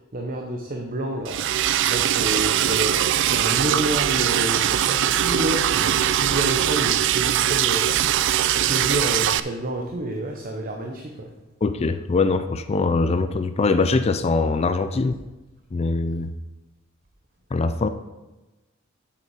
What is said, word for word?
La mer de sel blanc, là, c'est un mouvement de sel blanc et tout, et ouais, ça avait l'air magnifique. Ouais. Ok, ouais, non, franchement, euh, j'ai jamais entendu parler. Bah, je sais qu'il y a ça en Argentine, mais à la fin.